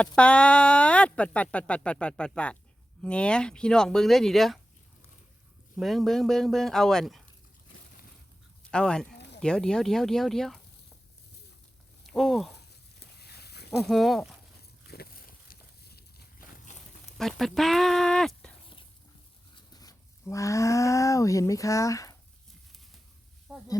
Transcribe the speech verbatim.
ปัดปัดปัดปัดปัดปัดปัดปัดปัดเนี่ยพี่น้องเบิ้งเด้อนี่เด้อเบิ้งเบิ้งเบิ้งเบิ้งเอาอันเอาอันเดี๋ยวเดี๋ยวเดี๋ยวเดี๋ยวเดี๋ยวโอ้โอ้โหปัดปัดปัดว้าวเห็นไหมคะ